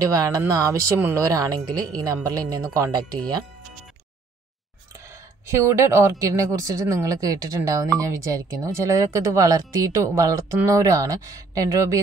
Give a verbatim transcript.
വേണമെന്ന് ആവശ്യമുള്ളവരാണെങ്കിൽ ഈ നമ്പറിൽ എന്നെ ഒന്ന് കോൺടാക്റ്റ് ചെയ്യാം. ഹ്യൂഡഡ് ഓർക്കിഡിനെ കുറിച്ചിട്ട് നിങ്ങൾ കേട്ടിട്ടുണ്ടാവുമെന്ന് ഞാൻ വിചാരിക്കുന്നു. ചിലരൊക്കെ ഇത് വളർത്തിയിട്ട് വളർത്തുന്നവരാണ്. ഡെൻഡ്രോബിയം